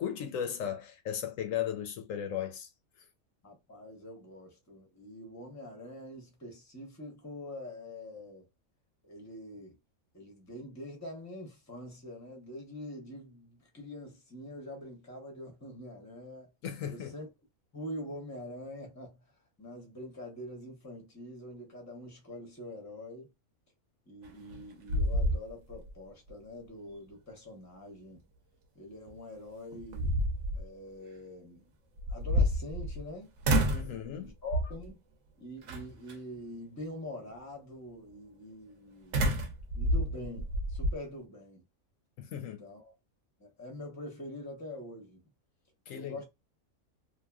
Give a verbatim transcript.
curte então essa, essa pegada dos super-heróis? Rapaz, eu gosto. E o Homem-Aranha em específico, é, ele, ele vem desde a minha infância, né? Desde de criancinha eu já brincava de Homem-Aranha. Eu sempre fui o Homem-Aranha nas brincadeiras infantis, onde cada um escolhe o seu herói. E, e- e eu adoro a proposta, né, do, do personagem. Ele é um herói é, adolescente, né? Uhum. Jovem e, e- e bem-humorado e, e- e do bem, super do bem. Então, é é meu preferido até hoje. Que Eu legal. gosto